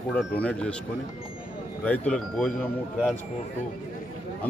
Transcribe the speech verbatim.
కూడా డొనేట్ చేసుకొని రైతులకు భోజనము ట్రాన్స్పోర్టు